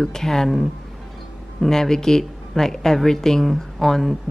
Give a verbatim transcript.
you can navigate like everything on